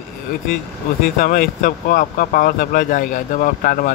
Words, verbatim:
उसी उसी समय इस सब को आपका पावर सप्लाई जाएगा जब आप स्टार्ट मारेंगे।